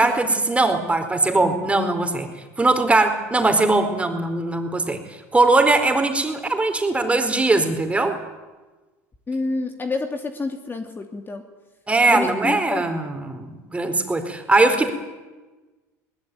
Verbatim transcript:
que eu disse, não, vai, vai ser bom. Não, não gostei. Fui no outro lugar, não, vai ser bom. Não, não, não gostei. Colônia é bonitinho, é bonitinho para dois dias, entendeu? Hum, é a mesma percepção de Frankfurt, então. É, não é grandes coisas. Aí eu fiquei